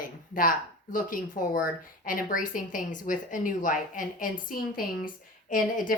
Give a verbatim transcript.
that looking forward and embracing things with a new light and, and seeing things in a different